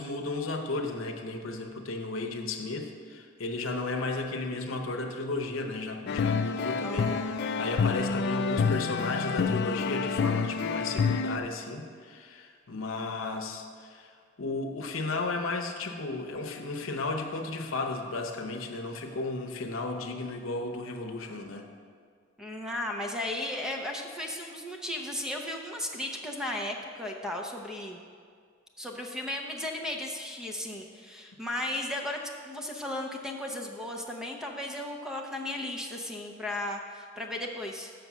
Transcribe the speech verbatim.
mudam os atores, né? Que nem, por exemplo, tem o Agent Smith, ele já não é mais aquele mesmo ator da trilogia, né? Já, já mudou também. Aí aparece também alguns personagens da trilogia de forma tipo, mais secundária, assim. Mas o, o final é mais, tipo, é um, um final de conto de fadas, basicamente, né? Não ficou um final digno igual ao do Revolution, né? Ah, mas aí, é, acho que foi esse um dos motivos, assim, eu vi algumas críticas na época e tal, sobre, sobre o filme, e eu me desanimei de assistir, assim, mas agora você falando que tem coisas boas também, talvez eu coloque na minha lista, assim, pra, pra ver depois.